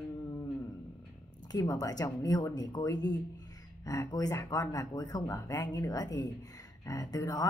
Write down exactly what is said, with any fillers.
khi mà vợ chồng ly hôn thì cô ấy đi, à, cô ấy giả con và cô ấy không ở với anh ấy nữa, thì à, từ đó